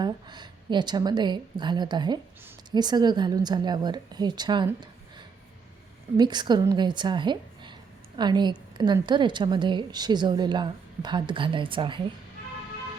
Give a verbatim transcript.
याच्यामध्ये घालत आहे. हे सगळं घालून झाल्यावर हे छान मिक्स करून घ्यायचं आहे आणि नंतर याच्यामध्ये शिजवलेला भात घालायचा आहे.